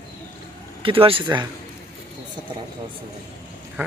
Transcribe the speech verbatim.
किती वर्षाचा हा? सतरा अठरा वर्ष.